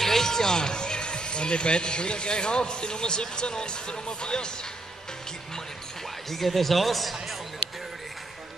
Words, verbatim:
Christian. Dann die beiden Schüler gleich auf, die Nummer siebzehn und die Nummer vier. Wie geht es aus?